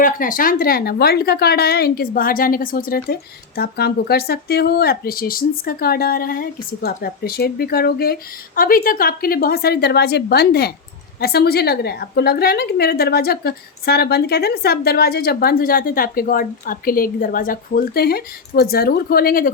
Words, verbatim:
रखना है, शांत रहना। वर्ल्ड का कार्ड आया, इनकेस बाहर जाने का सोच रहे थे तो आप काम को कर सकते हो। अप्रिशिएशंस का कार्ड आ रहा है, किसी को आप अप्रिशिएट भी करोगे। अभी तक आपके लिए बहुत सारे दरवाजे बंद हैं, ऐसा मुझे लग रहा है। आपको लग रहा है ना कि मेरा दरवाज़ा सारा बंद, कहते हैं ना सब दरवाजे जब बंद हो जाते हैं तो आपके गॉड आपके लिए एक दरवाज़ा खोलते हैं, तो वो ज़रूर खोलेंगे।